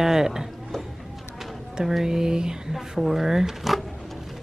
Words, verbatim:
At three and four.